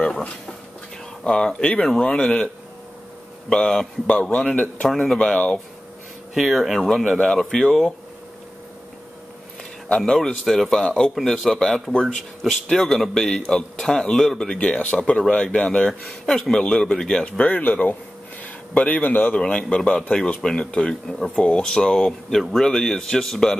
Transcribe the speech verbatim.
Whatever. Uh, even running it by by running it, turning the valve here and running it out of fuel, I noticed that if I open this up afterwards, there's still going to be a tiny, little bit of gas. I put a rag down there. There's going to be a little bit of gas, very little. But even the other one ain't but about a tablespoon or two or full. So it really is just about